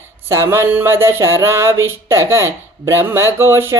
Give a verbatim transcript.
समन्मदशराविष्टः ब्रह्मकोश